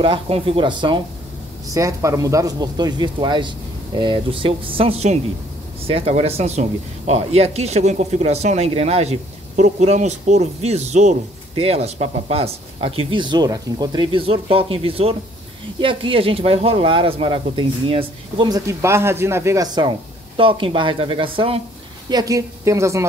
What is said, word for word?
Configuração, certo? Para mudar os botões virtuais é, do seu Samsung, certo? Agora é Samsung. Ó, e aqui chegou em configuração na engrenagem, procuramos por visor, telas, papapás. Aqui visor, aqui encontrei visor, toque em visor. E aqui a gente vai rolar as maracutendinhas. E vamos aqui barra de navegação, toque em barra de navegação. E aqui temos as